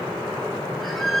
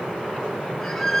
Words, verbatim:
(no speech)